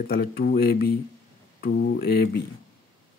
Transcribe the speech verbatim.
তাহলে two A B two A B